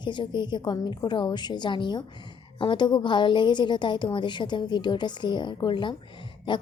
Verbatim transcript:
দেখেছো কে কে কমেন্ট করে অবশ্যই জানিও। আমার তো খুব ভালো লেগেছিলো, তাই তোমাদের সাথে আমি ভিডিওটা শেয়ার করলাম।